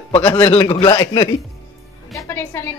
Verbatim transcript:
Pagkasalin ko glain oy. Dapat ay salin